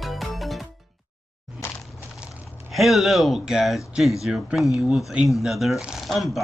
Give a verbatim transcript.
Hello guys, J Zero bringing you with another unboxing.